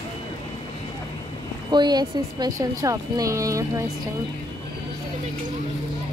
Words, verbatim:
कोई ऐसी special shop नहीं है यहाँ इस टाइम।